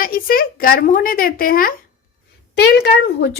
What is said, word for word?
इसे गर्म होने देते हैं। तेल गर्म हो